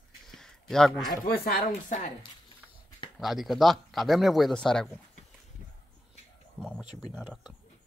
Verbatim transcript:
Ya gusto. Hai pus sare. Adică da, avem nevoie de sarea acum. Mamă, ce bine arată.